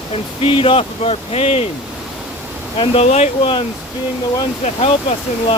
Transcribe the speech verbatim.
and feed off of our pain. And the light ones being the ones that help us in life.